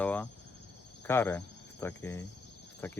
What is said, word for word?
karę w takiej, w takiej